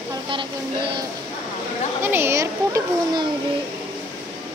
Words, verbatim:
ആൾക്കാരൊക്കെ ഉണ്ട്. ഞാൻ എയർപോർട്ടിൽ പോകുന്ന ഒരു